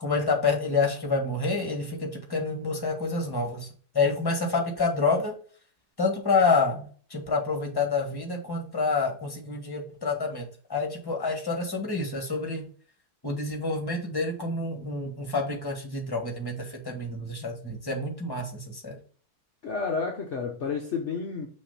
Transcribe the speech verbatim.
como ele tá perto, ele acha que vai morrer, ele fica tipo querendo buscar coisas novas. Aí ele começa a fabricar droga, tanto pra, tipo, pra aproveitar da vida, quanto pra conseguir o dinheiro pro tratamento. Aí, tipo, a história é sobre isso, é sobre o desenvolvimento dele como um, um, um fabricante de droga, de metanfetamina nos Estados Unidos. É muito massa essa série. Caraca, cara, parece ser bem